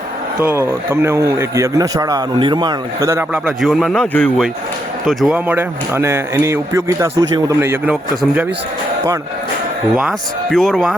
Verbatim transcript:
તો તમને હું એક યજ્ઞશાળાનું નિર્માણ કદાચ આપણે આપણા જીવનમાં ન જોયું હોય તો જોવા મળે, અને એની ઉપયોગિતા શું છે હું તમને યજ્ઞ વખતે સમજાવીશ. પણ વાંસ, પ્યોર વાંસ